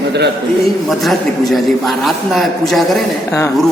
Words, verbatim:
મધરાત એ મધરાતની પૂજા છે. રાતના પૂજા કરે ને ગુરુ